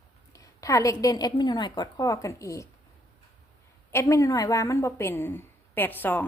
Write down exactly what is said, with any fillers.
ถ้าเลขเด่นแอดมินหน่อยกอดข้อกันอีกแอดมินหน่อยว่ามันบ่เป็นแปดสอง